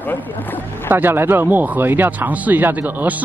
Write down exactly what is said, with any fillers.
大家来到了漠河，一定要尝试一下这个俄式